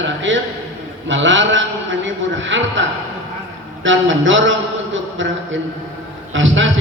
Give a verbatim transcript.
Terakhir, melarang menimbun harta dan mendorong untuk berinvestasi